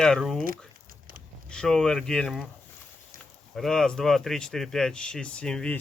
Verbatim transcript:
рук. Шоуер гель. Раз, два, три, четыре, пять, шесть, семь, восемь.